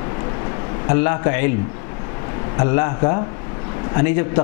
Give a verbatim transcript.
अल्लाह का इल्म, अल्लाह का यानी जब